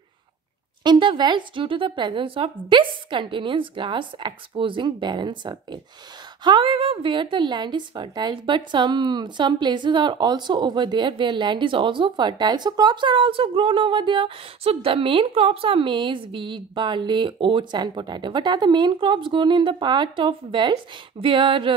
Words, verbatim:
in the wells due to the presence of discontinuous grass exposing barren surface. However, where the land is fertile, but some some places are also over there where land is also fertile, so crops are also grown over there. So the main crops are maize, wheat, barley, oats and potato. What are the main crops grown in the part of wells where uh,